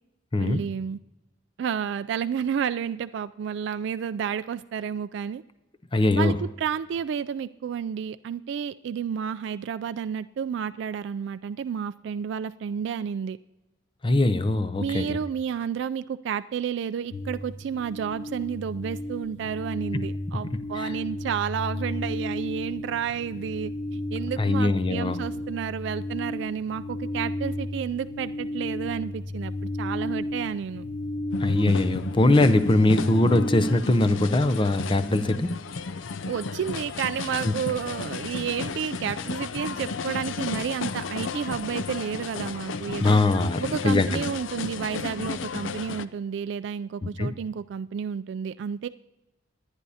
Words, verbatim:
మళ్ళీ హ్మ్. ఆహ్, తెలంగాణ వాళ్ళు వింటే పాపం వాళ్ళు నా మీద దాడికొస్తారేమో కానీ, అయ్యయ్యో! వాళ్ళకి ప్రాంతీయ భేదం ఎక్కువండి. అంటే ఇది మా హైదరాబాద్ అన్నట్టు మాట్లాడారనమాట. అంటే మా ఫ్రెండ్ వాళ్ళ ఫ్రెండే అనింది. అయ్యయ్యో! ఓకే. మీరు మీ ఆంధ్ర మీకు క్యాపిటలే లేదు. ఇక్కడికొచ్చి మా జాబ్స్ అన్నీ దొబ్బేస్తూ ఉంటారు అనింది. అబ్బా! నేను చాలా అఫెండ్ అయ్యా. ఏంట్రా ఇది? ఎందుకు మా అయ్యయ్యో! పీఎమ్స్ వస్తున్నారు, వెళ్తున్నారు గానీ మాకొక క్యాపిటల్ సిటీ ఎందుకు పెట్టట్లేదు అనిపిచ్చింది. అప్పుడు చాలా హర్ట్ అయ్యా నేను. అయ్యయ్యయ్యో! పోనీలెండి ఇప్పుడు మీకు గూడా వచ్చేసినట్టుందనుకుంటా ఒక క్యాపిటల్ సిటీ. వచ్చింది. కానీ మాకు ఏంటి క్యాపిటల్ సిటీ అని చెప్పుకోవడానికి మరీ అంత ఐటీ హబ్ అయితే లేదు గదా! మాకు. ఏదో ఆ! ఒక కంపెనీ నిజంగానే. ఉంటుంది. వైజాగ్‌లో ఒక కంపెనీ ఉంటుంది. లేదా ఇంకొక ఓకే. చోట ఇంకో కంపెనీ ఉంటుంది. అంతే